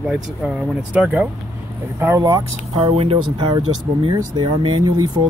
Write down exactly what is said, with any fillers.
Lights uh, when it's dark out. Your power locks, power windows, and power adjustable mirrors. They are manually folded.